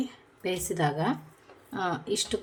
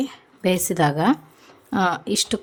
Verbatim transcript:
ಬೇಯಿಸಿದಾಗ ಇಷ್ಟು